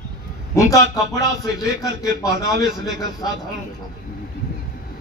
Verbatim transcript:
उनका कपड़ा से लेकर के पहनावे से लेकर साधन